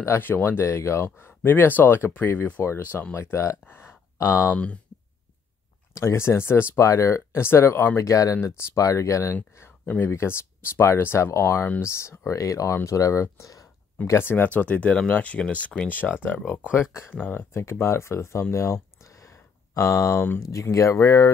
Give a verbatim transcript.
actually one day ago. Maybe I saw like a preview for it or something like that. Um, like I said, instead of Spider, instead of Armageddon, it's Spider-Geddon, or maybe because spiders have arms or eight arms, whatever. I'm guessing that's what they did. I'm actually going to screenshot that real quick now that I think about it for the thumbnail. Um, you can get rares.